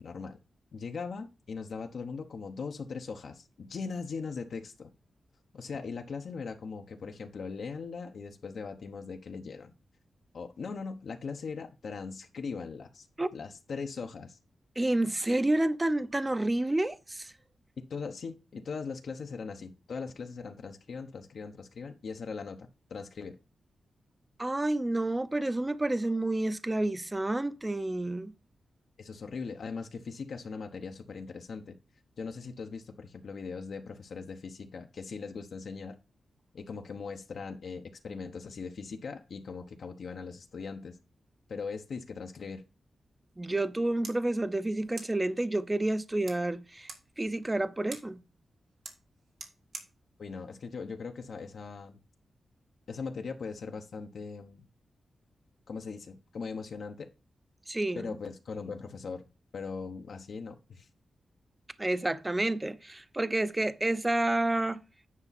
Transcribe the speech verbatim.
normal. Llegaba y nos daba a todo el mundo como dos o tres hojas, llenas, llenas de texto. O sea, y la clase no era como que, por ejemplo, léanla y después debatimos de qué leyeron. O, no, no, no, la clase era transcríbanlas, las tres hojas. ¿En serio eran tan, tan horribles? Y todas, sí, y todas las clases eran así. Todas las clases eran transcriban, transcriban, transcriban, y esa era la nota, transcribir. Ay, no, pero eso me parece muy esclavizante. Eso es horrible. Además que física es una materia súper interesante. Yo no sé si tú has visto, por ejemplo, videos de profesores de física que sí les gusta enseñar y como que muestran eh, experimentos así de física y como que cautivan a los estudiantes. Pero este es que transcribir. Yo tuve un profesor de física excelente y yo quería estudiar física, era por eso. Uy, no, es que yo, yo creo que esa, esa, esa materia puede ser bastante, ¿cómo se dice? Como emocionante, Sí, pero pues con un buen profesor. Pero así no. exactamente. Porque es que esa,